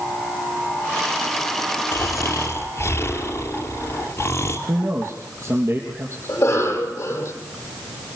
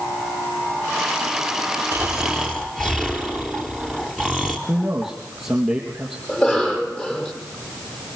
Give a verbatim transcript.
Who knows? Someday, perhaps.